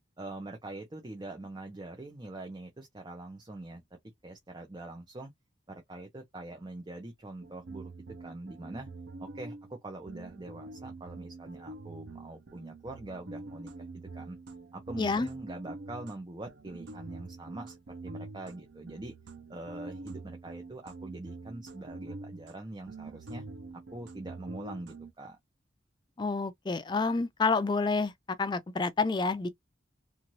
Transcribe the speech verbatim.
Eee, mereka itu tidak mengajari nilainya itu secara langsung ya, tapi kayak secara nggak langsung mereka itu kayak menjadi contoh buruk gitu kan, di mana, oke aku kalau udah dewasa, kalau misalnya aku mau punya keluarga, udah mau nikah gitu kan, aku Iya. mungkin nggak bakal membuat pilihan yang sama seperti mereka gitu. Jadi, eee, hidup mereka itu aku jadikan sebagai pelajaran yang seharusnya aku tidak mengulang gitu, Kak. Oke, mmm, kalau boleh Kakak nggak keberatan nih ya,